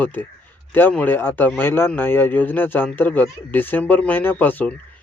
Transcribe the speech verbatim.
होते. त्यामुळे आता महिलांना या योजनेच्या अंतर्गत डिसेंबर महिन्यापासून